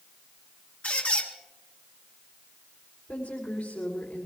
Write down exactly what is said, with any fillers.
Spencer grew sober in